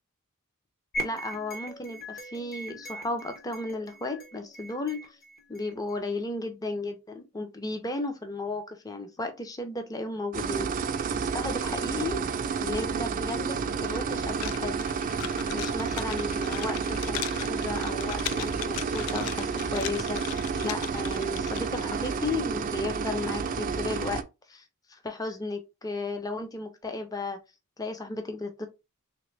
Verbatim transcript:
لا، هو ممكن يبقى فيه صحاب اكتر من الاخوات، بس دول بيبقوا قليلين جدا جدا، وبيبانوا في المواقف، يعني في وقت الشدة تلاقيهم موجودين. الصاحب الحقيقي بيبدأ بجد في الوحش قبل الحلو، مش مثلا وقت الخروجة أو وقت ما انت مبسوطة أو حاسة كويسة. لا، يعني الصديق الحقيقي بيفضل معاكي طول الوقت في حزنك. آه، لو انت مكتئبة تلاقي صاحبتك